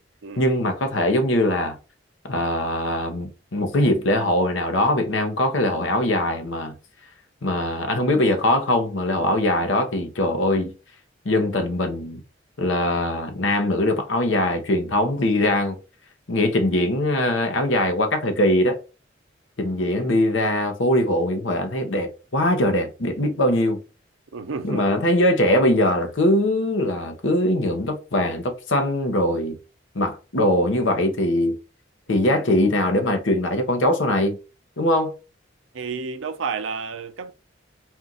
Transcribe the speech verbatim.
Ừm. Nhưng mà có thể giống như là ờ, một cái dịp lễ hội nào đó, Việt Nam có cái lễ hội áo dài mà mà anh không biết bây giờ có không, mà lễ hội áo dài đó thì trời ơi, dân tình mình là nam nữ đều mặc áo dài truyền thống đi ra, nghĩa trình diễn ờ, áo dài qua các thời kỳ đó, trình diễn đi ra phố đi bộ Nguyễn Huệ, anh thấy đẹp quá trời đẹp, đẹp biết bao nhiêu. Nhưng mà thấy giới trẻ bây giờ là cứ là cứ nhuộm tóc vàng tóc xanh rồi mặc đồ như vậy thì thì giá trị nào để mà truyền lại cho con cháu sau này, đúng không? Thì đâu phải là các